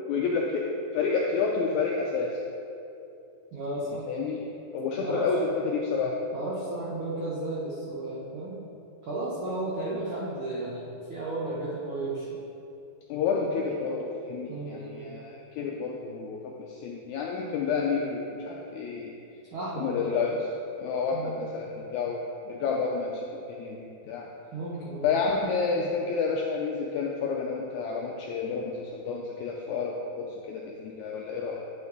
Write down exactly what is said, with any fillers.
ويجيب لك فريق احتياطي وفريق اساسي. اه صح. فاهمني؟ هو شاطر قوي في الحته دي بصراحه. معرفش صراحة بيعمل كده ازاي، بس هو يعني فاهم. خلاص بقى هو تقريبا خد يعني في أوامر جات إن هو يمشي. هو برضه كبر برضه فاهمني، مم. يعني آه، كبر برضه حكم السن، يعني ممكن بقى ميدو مش عارف ايه هم أحمد اللي يرجعوا برضه. يمسكوا، اه احمد مم. مثلا يرجعوا يرجعوا بقى هم يمسكوا الدنيا دي وبتاع. ممكن فيا اه. عم اذا كان كده يا باشا هننزل كده نتفرج انا وانت على ماتش بيراميدز وصن داونز كده في اقرب فرصه كده باذن الله، ولا ايه رايك؟